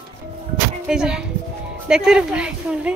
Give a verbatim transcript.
এই যে দেখতে পাই